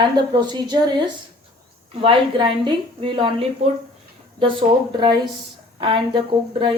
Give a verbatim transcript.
And the procedure is, while grinding we will only put the soaked rice and the cooked rice